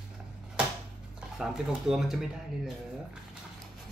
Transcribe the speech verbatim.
สามสิบหกตัวมันจะไม่ได้เลยเหรอ